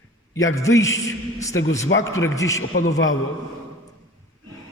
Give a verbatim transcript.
Jak wyjść z tego zła, które gdzieś opanowało.